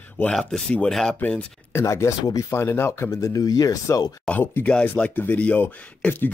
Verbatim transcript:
We'll have to see what happens. And I guess we'll be finding out coming the new year. So I hope you guys liked the video. If you